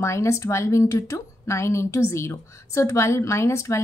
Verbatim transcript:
minus twelve into two, nine into zero. So twelve minus twelve